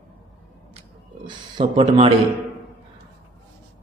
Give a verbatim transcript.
Support ಮಾಡಿ.